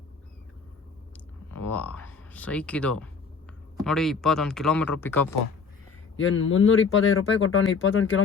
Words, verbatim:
ವಾ ಸೈಕಿದು ನೋಡಿ, ಇಪ್ಪತ್ತೊಂದು ಕಿಲೋಮೀಟ್ರ್ ಪಿಕಪ್ಪು. ಏನು ಮುನ್ನೂರ ಇಪ್ಪತ್ತೈದು ರೂಪಾಯಿ ಕೊಟ್ಟವನು ಇಪ್ಪತ್ತೊಂದು ಕಿಲೋಮೀಟ್ರ್